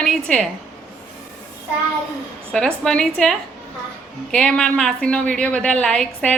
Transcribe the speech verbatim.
બની છે સારી સરસ બની છે કે માર માસીનો વિડીયો બધા લાઈક શેર